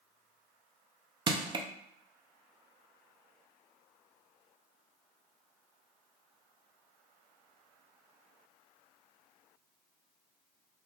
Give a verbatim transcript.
(no speech)